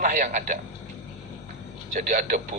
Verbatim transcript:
tanah yang ada. Jadi ada